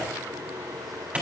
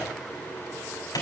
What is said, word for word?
(no speech)